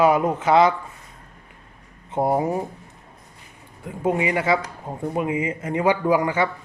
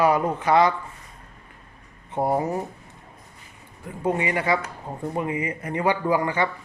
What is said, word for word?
ลูกค้าของถึงพรุ่งนี้นะครับของถึงพรุ่งนี้อันนี้วัดดวงนะครับ